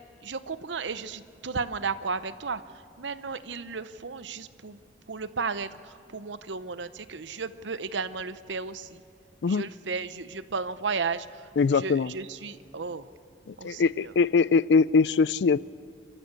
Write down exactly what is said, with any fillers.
je comprends et je suis totalement d'accord avec toi. Mais non, ils le font juste pour, pour le paraître, pour montrer au monde entier que je peux également le faire aussi. Mm-hmm. Je le fais, je, je pars en voyage. Exactement. Je, je suis... Oh, et, et, et, et, et, et ceci est